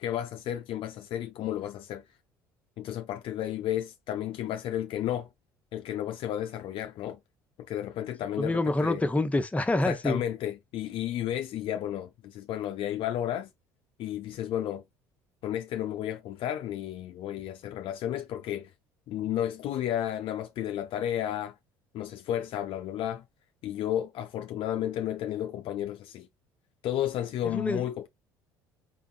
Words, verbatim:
qué vas a hacer, quién vas a hacer y cómo lo vas a hacer. Entonces a partir de ahí ves también quién va a ser el que no, el que no se va a desarrollar, ¿no? Porque de repente también... Conmigo mejor no te juntes. Exactamente. Sí. Y, y ves y ya, bueno, dices, bueno, de ahí valoras y dices, bueno, con este no me voy a juntar ni voy a hacer relaciones porque no estudia, nada más pide la tarea, no se esfuerza, bla, bla, bla. Y yo afortunadamente no he tenido compañeros así. Todos han sido es muy...